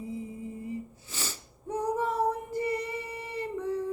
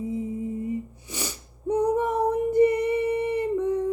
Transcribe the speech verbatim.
무거운 짐을